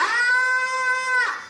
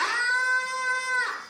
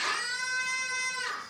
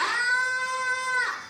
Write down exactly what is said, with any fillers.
(no speech)